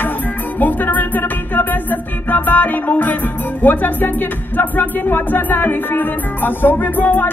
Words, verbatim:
Move to the rhythm, to the beat, to the best, let's keep the body moving. Watch us skanking, tough rocking, what a nice feeling. I saw we grow